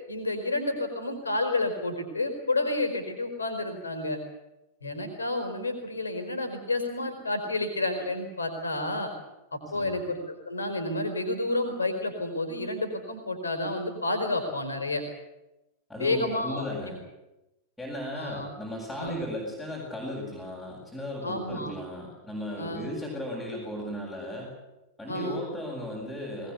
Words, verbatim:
இந்த இரண்டு பக்கமும் கால்கள போட்டுட்டு, புடவைய கட்டிட்டு உட்கார்ந்திருந்தாங்க. எனக்கா ஒண்ணுமே புரியல. என்னடா வித்தியாசமா காட்சி அளிக்கிறாங்களேன்னு பார்த்தா, அப்போ எனக்கு ஒருத்தர் சொன்னாங்க, இந்த மாரி வெகு தூரம் பைக்ல போம்போது இரண்டு பக்கம் போட்டா தான் வந்து பாதுகாப்பாம் நெறைய. அது வேகமா உண்மதாங்க. வண்டி ஏன்னா, ஆ, நம்ம சாலைகள்ல சின்னதா கல் இருக்கலாம், சின்னதா ஒரு குப்ப ஆமா. இருக்கலாம். நம்ம ஆ, இருசக்கர வண்டியில போறதுனால, வண்டி ஆ. ஓட்டுறவங்க வந்து